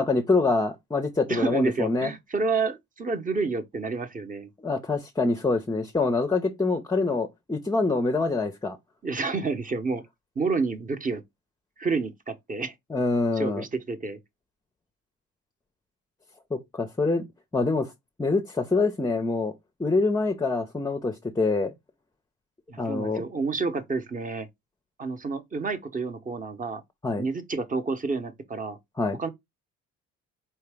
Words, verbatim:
中にプロが混じっちゃってるようなもんですもんね。それは、それはずるいよってなりますよね。あ、確かにそうですね。しかも謎かけってもう彼の一番の目玉じゃないですか。そうなんですよ。もう、もろに武器をフルに使って勝負してきてて。そっか、それ、まあでも、ねずっちさすがですね。もう、売れる前からそんなことをしてて、あの、そうなんですよ。面白かったですね。あの、その、うまいことようのコーナーが、はい、ねずっちが投稿するようになってから、はい。他